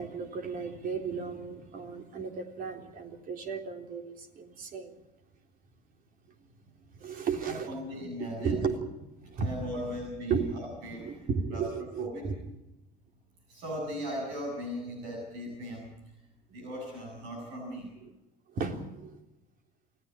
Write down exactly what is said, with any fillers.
that looked like they belonged on another planet, and the pressure down there is insane. I can only imagine. I have always been upbeat, claustrophobic. So the idea of being in that deep in the ocean, not for me.